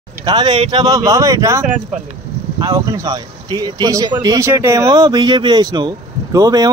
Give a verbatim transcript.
కాదే ఇట్లా బాబు బాబా ఇట్లా ఒక నిమిషం టీ షర్ట్ ఏమో బీజేపీ వేసినావు టోప్ ఏమో